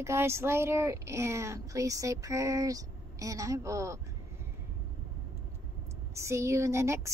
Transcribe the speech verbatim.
you guys later, and please say prayers, and I will see you in the next